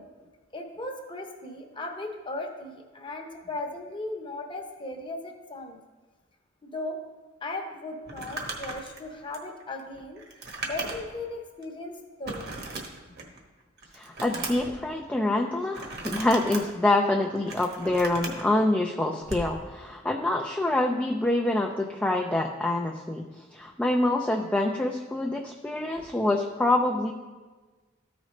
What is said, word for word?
It was crispy, a bit earthy, and surprisingly not as scary as it sounds. Though I would not rush to have it again, definitely an experience though. A deep fried tarantula? That is definitely up there on unusual scale. I'm not sure I'd be brave enough to try that honestly. My most adventurous food experience was probably